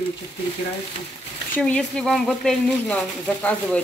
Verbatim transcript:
Вечер перетирается. В общем, если вам в отель нужно заказывать